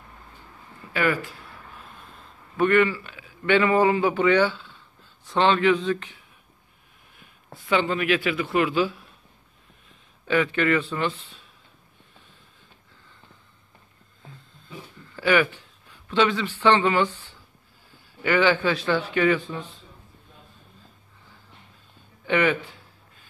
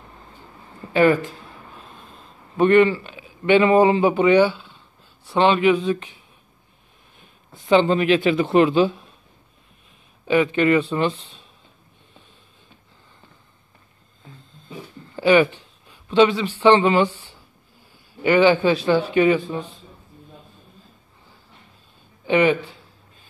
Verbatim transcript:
Evet. Bugün benim oğlum da buraya sanal gözlük standını getirdi, kurdu. Evet, görüyorsunuz. Evet. Bu da bizim standımız. Evet arkadaşlar, görüyorsunuz. Evet.